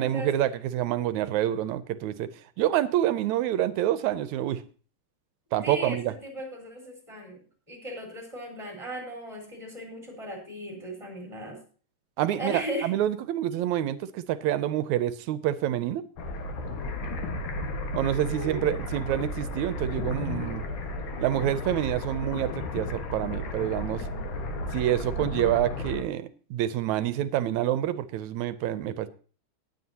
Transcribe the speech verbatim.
Hay mujeres acá que se mangonean re duro, ¿no? Que tú dices, yo mantuve a mi novio durante dos años y uno, uy, Sí, tampoco, ese amiga. tipo de cosas están. Y que el otro es como en plan, ah, no, es que yo soy mucho para ti, entonces también las... A mí, mira, a mí lo único que me gusta de ese movimiento es que está creando mujeres súper femeninas. O no sé si siempre, siempre han existido, entonces digo, mm, las mujeres femeninas son muy atractivas para mí, pero digamos, si eso conlleva a que deshumanicen también al hombre, porque eso es- me, pa- me, pa-